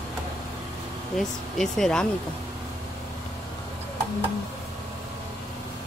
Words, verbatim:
Es, es cerámica.